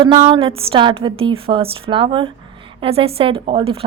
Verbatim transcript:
So now let's start with the first flower. As I said, all the